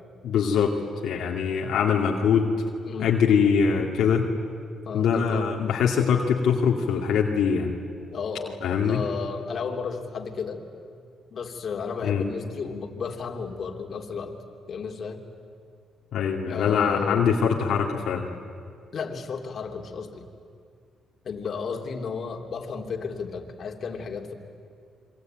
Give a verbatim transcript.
بالظبط، يعني اعمل مجهود، امم. اجري آه، كده. اه ده طب طب. بحس طاقتي بتخرج في الحاجات دي يعني. اه فاهمني؟ آه، انا اول مره اشوف حد كده. بس آه، انا بحب امم. الناس دي وبفهمهم برضه في نفس الوقت. فاهم ازاي؟ ايوه، يعني انا آه. عندي فرط حركه فعلا. لا مش شرط حركه، مش قصدي. اللي قصدي ان هو بفهم فكره انك عايز تعمل حاجات